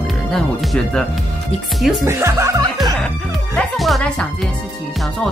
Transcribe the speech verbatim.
人，但我就觉得 excuse me 但是我有在想这件事情，想说我